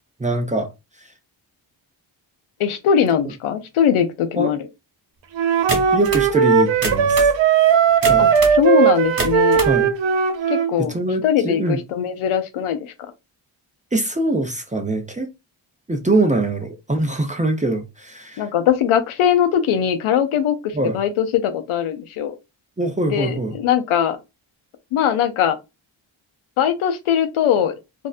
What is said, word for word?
なんか、え、一人なんですか？一人で行くときもああ、る。よく一人で行ってます。はあ、い。そうなんですね。はい。で、結構、一人友達、で行く人うん。珍しくないですか？え、そうっすかね。け、えどうなんやろ。あんまわからんけど。なんか私学生の時にカラオケボックスでバはイトしてたことあるんですよ。い。お、はいはいで、はい。なんか、まあなんか、バイトしてると、